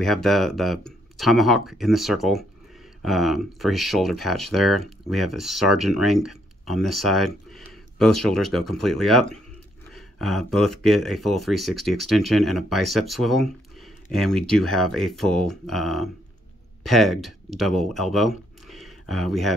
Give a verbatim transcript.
We have the, the tomahawk in the circle um, for his shoulder patch there. We have a sergeant rank on this side. Both shoulders go completely up. Uh, both get a full three sixty extension and a bicep swivel. And we do have a full uh, pegged double elbow. Uh, we have